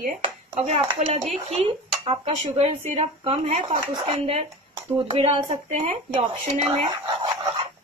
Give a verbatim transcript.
है। अगर आपको लगे कि आपका शुगर सिरप कम है तो आप उसके अंदर दूध भी डाल सकते हैं, ये ऑप्शनल है।